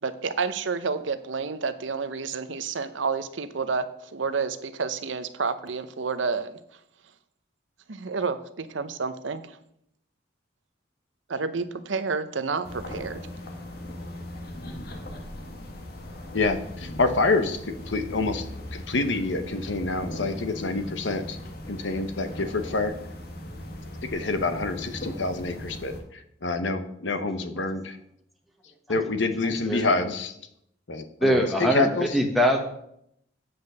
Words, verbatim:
But I'm sure he'll get blamed that the only reason he sent all these people to Florida is because he owns property in Florida. And it'll become something. Better be prepared than not prepared. Yeah, our fire is complete, almost completely uh, contained now. It's like, I think it's ninety percent contained, that Gifford fire. I think it hit about one hundred sixteen thousand acres, but uh, no no homes were burned. There, we did lose some beehives. But Dude, one hundred fifty thousand?